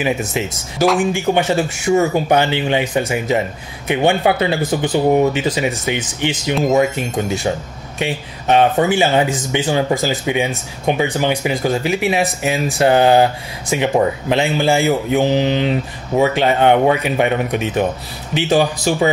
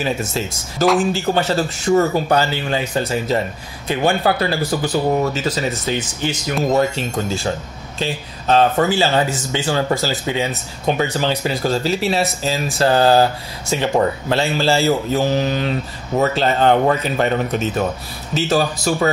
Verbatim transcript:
United States. Though hindi ko masyadong sure kung paano yung lifestyle sa dyan. Okay, one factor na gusto-gusto ko dito sa United States is yung working condition. Okay, uh, for me lang ha, this is based on my personal experience compared sa mga experience ko sa Pilipinas and sa Singapore. Malayong malayo yung work, uh, work environment ko dito. Dito, super